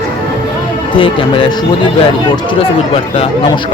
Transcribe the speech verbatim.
থেকে ক্যামেরায় শুভদীপ রায় রিপোর্ট, চিরসবুজ বার্তা। নমস্কার।